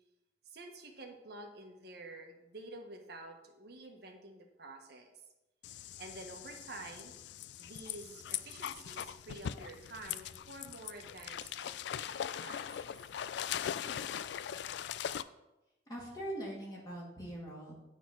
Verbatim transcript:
since you can plug in their data without reinventing the process. And then over time, these efficiencies free up your time for more advanced. After learning about payroll,